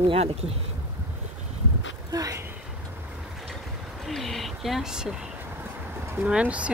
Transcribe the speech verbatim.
Nhà đây kì. Yes. No,